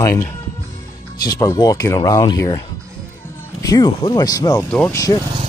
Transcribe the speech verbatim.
Just by walking around here. Phew, what do I smell? Dog shit?